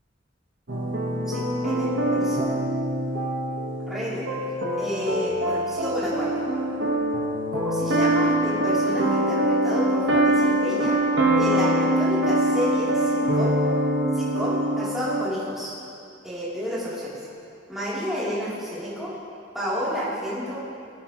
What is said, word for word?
Sí, viene buenísima. Re bien. Eh, bueno, sigo con la cuarta. ¿Cómo se llama el personaje interpretado por Florencia Peña en la icónica serie sitcom, sitcom Casados con Hijos? Eh, te doy las opciones. María Elena Fuseneco, Paola Argento,